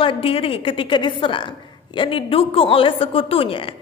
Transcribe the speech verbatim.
diri ketika diserang yang didukung oleh sekutunya